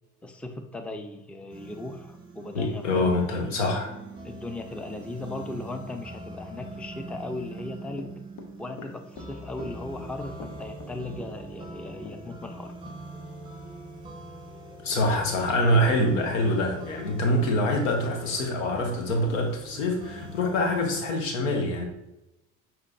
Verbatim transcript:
الصيف ابتدى ي- يروح وبدأنا ي- اه خلاص انت صح. الدنيا تبقى لذيذة برضو، اللي هو انت مش هتبقى هناك في الشتاء قوي اللي هي تلج، ولا تبقى في الصيف قوي اللي هو حر، فانت يا تتلج يا يا- يا- يا تموت من الحر. صح صح، انا حلو بقى، حلو ده. يعني انت ممكن لو عايز بقى تروح في الصيف او عرفت تظبط وقت في الصيف، روح بقى حاجه في الساحل الشمالي يعني.